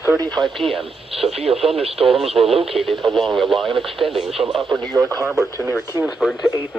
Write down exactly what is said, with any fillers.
thirty-five p m, severe thunderstorms were located along a line extending from Upper New York Harbor to near Kingsburg to Ayton.